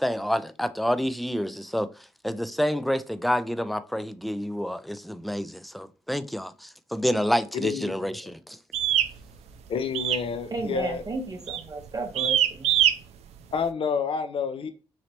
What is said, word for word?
thing all, after all these years. And so it's the same grace that God give them, I pray he give you all. It's amazing. So thank y'all for being a light to this generation. Amen. Amen. Yeah. Thank you so much. God bless you. I know, I know. He